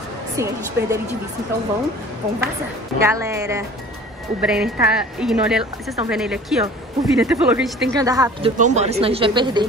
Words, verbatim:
Sim, a gente perdeu ele de vista, então vão, vão vazar. Galera, o Brenner tá ignorando. Vocês estão vendo ele aqui, ó? O Vini até falou que a gente tem que andar rápido. Vambora, senão a gente vai perder.